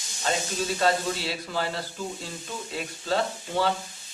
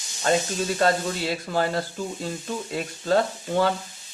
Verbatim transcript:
আরেকটু যদি কাজ করি x minus two into x plus one,